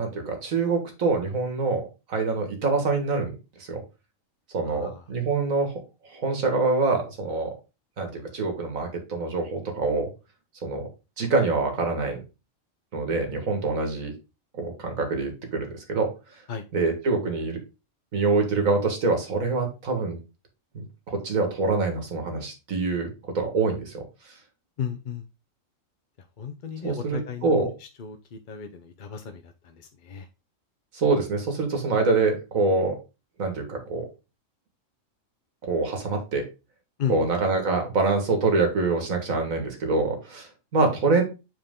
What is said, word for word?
なんていうか、中国と日本の間の板挟みになるんですよ。その、ああ。日本のほ本社側は、その、なんていうか、中国のマーケットの情報とかを、その、直にはわからないので、日本と同じ、こう、感覚で言ってくるんですけど、はい。で、中国にいる身を置いてる側としては、それは多分、こっちでは通らないな、その話っていうことが多いんですよ。うんうん。いや、ほんとにね、おそうする互いのね、と主張を聞いた上での板挟みだったんですね。そうですね、そうするとその間で、こう、なんていうか、こうこう挟まって、うん。こうなかなかバランスを取る役をしなくちゃなんないんですけど、まあ、取れ